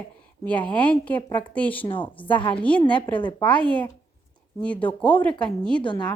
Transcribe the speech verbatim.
м'ягеньке, практично взагалі не прилипає ні до коврика, ні до нашого.